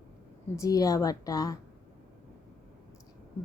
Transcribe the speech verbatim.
জিরা বাটা,